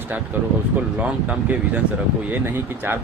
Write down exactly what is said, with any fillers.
Start करो और उसको लॉन्ग टर्म के विजन से रखो। ये नहीं कि चार